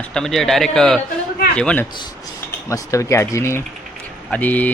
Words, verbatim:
नाश्ता म्हणजे डायरेक्ट जेवणच मस्तपैकी आजीने आधी